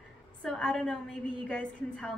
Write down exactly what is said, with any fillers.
So I don't know, maybe you guys can tell